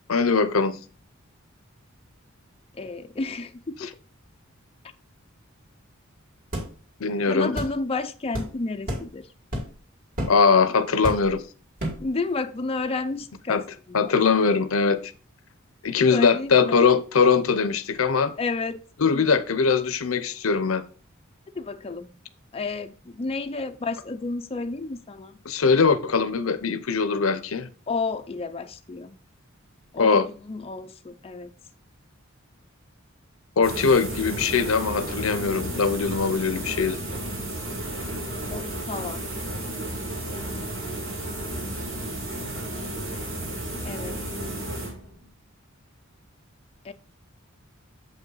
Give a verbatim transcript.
Hadi bakalım. Ee, Dinliyorum. Kanada'nın başkenti neresidir? Aa, hatırlamıyorum. Değil mi? Bak bunu öğrenmiştik Hat aslında. hatırlamıyorum, evet. İkimiz de hatta Söyleyeyim mi? Toron- Toronto demiştik ama Evet. dur bir dakika, biraz düşünmek istiyorum ben. Hadi bakalım. Ee, neyle başladığını söyleyeyim mi sana? Söyle bakalım, bir, bir ipucu olur belki. O ile başlıyor. O. Ordunun O'su. Evet. Ortiva gibi bir şeydi ama hatırlayamıyorum. W'lu W'lu bir şeydi. Ottawa. Evet. E,